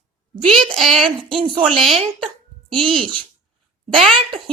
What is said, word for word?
with an insolent ease that